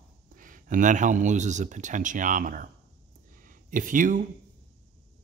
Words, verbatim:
and that helm loses a potentiometer. If you